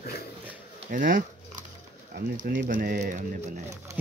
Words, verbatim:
है ना, हमने तो नहीं बनाया, हमने बनाया।